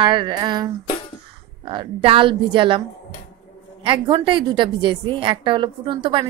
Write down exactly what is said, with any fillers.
আর ডাল ভিজালাম, এক ঘন্টায় দুইটা ভিজাইছি, একটা হলো ফুটন্ত পানি